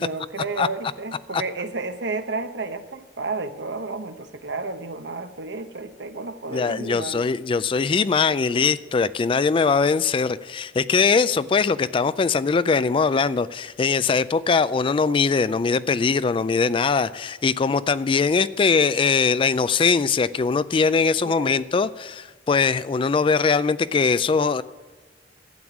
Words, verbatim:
Yo creo, ¿viste? Porque ese, ese traje traía hasta espada y toda broma. Entonces, claro, él dijo, no, estoy hecho, ahí sé con los poderes Ya, de yo He-Man. soy, yo soy He-Man y listo, y aquí nadie me va a vencer. Es que eso, pues, lo que estamos pensando y lo que venimos hablando. En esa época uno no mide, no mide peligro, no mide nada. Y como también este, eh, la inocencia que uno tiene en esos momentos, pues uno no ve realmente que eso